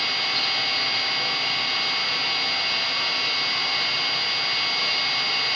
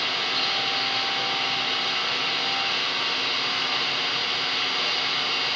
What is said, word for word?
(no speech)